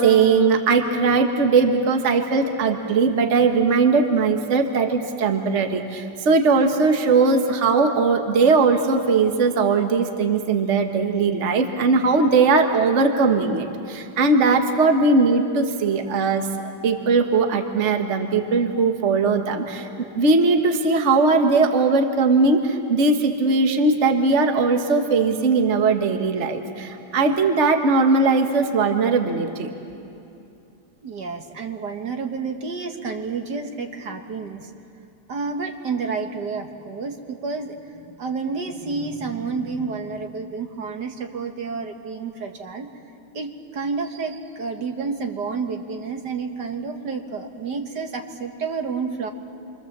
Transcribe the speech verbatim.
saying, I cried today because I felt ugly, but I reminded myself that it's temporary. So it also shows how all, they also faces all these things in their daily life and how they are overcoming it. And that's what we need to see as people who admire them, people who follow them. We need to see how are they overcoming these situations that we are also facing in our daily life. I think that normalizes vulnerability. Yes, and vulnerability is contagious like happiness, uh, but in the right way, of course, because uh, when they see someone being vulnerable, being honest about their being fragile, it kind of like uh, deepens the bond between us and it kind of like uh, makes us accept our own flaws